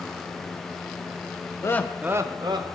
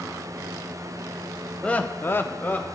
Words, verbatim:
Uh, uh, uh.